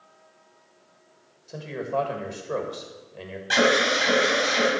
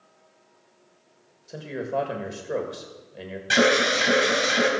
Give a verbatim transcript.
Center your thought on your strokes and your